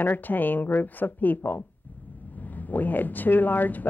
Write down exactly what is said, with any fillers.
entertain groups of people. We had two large